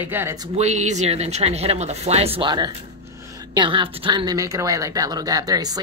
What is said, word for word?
Good. It's way easier than trying to hit him with a fly swatter. You know, half the time they make it away like that little guy up there. He's sleeping.